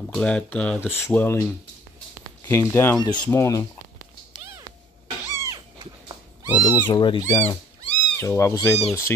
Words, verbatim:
I'm glad uh, the swelling came down this morning. Well, it was already down, so I was able to see